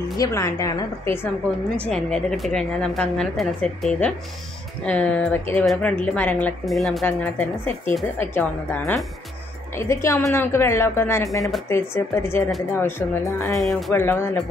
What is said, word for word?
വലിയ പ്ലാന്റാണ്, പ്രത്യേകിച്ച് നമുക്കൊന്നും ചെയ്യാനില്ല. ഇത് കിട്ടിക്കഴിഞ്ഞാൽ നമുക്ക് അങ്ങനെ തന്നെ സെറ്റ് ചെയ്ത് വയ്ക്കുക. ഇതേപോലെ ഫ്രണ്ടിൽ മരങ്ങളൊക്കെ ഉണ്ടെങ്കിൽ നമുക്ക് അങ്ങനെ തന്നെ സെറ്റ് ചെയ്ത് വയ്ക്കാവുന്നതാണ്. ഇതൊക്കെ ആകുമ്പോൾ നമുക്ക് വെള്ളമൊക്കെ നനയ്ക്കുന്നതിന് പ്രത്യേകിച്ച് പരിചരണത്തിൻ്റെ ആവശ്യമൊന്നുമില്ല. നമുക്ക് വെള്ളമൊക്കെ നല്ല